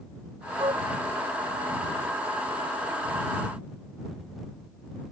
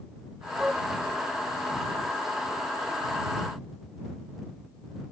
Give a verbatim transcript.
(no speech)